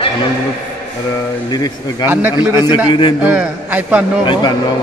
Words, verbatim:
Anong lirik, gan, anak lirik na, ay paano.